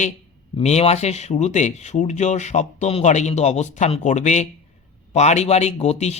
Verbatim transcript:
মে মাসের শুরুতে সূর্য সপ্তম ঘরে কিন্তু অবস্থান করবে। পারিবারিক গতি